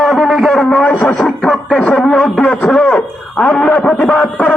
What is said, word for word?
আওয়ামী লীগের নয়শো শিক্ষককে সে নিয়োগ দিয়েছিল। আমরা প্রতিবাদ করে